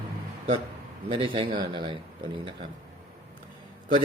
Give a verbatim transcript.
ก็ไม่ได้ใช้งานอะไรตัวนี้นะครับ